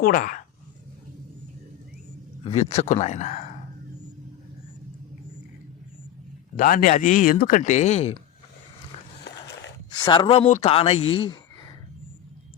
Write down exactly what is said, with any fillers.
కూడా విచ్చకు నాయన. దాన్ని అది ఎందుకంటే సర్వము తానయ్యి